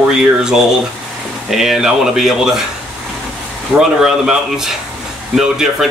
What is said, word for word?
four years old, and I want to be able to run around the mountains no different